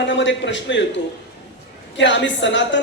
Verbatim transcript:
मनामध्ये एक प्रश्न येतो की आम्ही सनातन